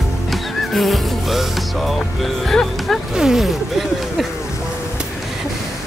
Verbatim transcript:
Let's all build a better